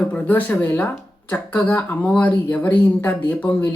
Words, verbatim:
ప్రదోష వేళ చక్కగా అమ్మవారి ఎవరి ఇంట దీపం వెలిగి